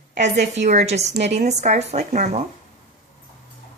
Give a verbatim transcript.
as if you were just knitting the scarf like normal.